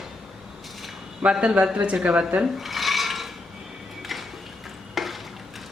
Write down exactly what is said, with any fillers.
வத்தல் வறுத்து வச்சிருக்க வத்தல்,